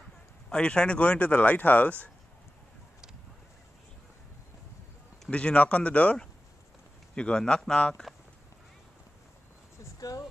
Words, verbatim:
Are you trying to go into the lighthouse? Did you knock on the door? You go knock knock. Just go.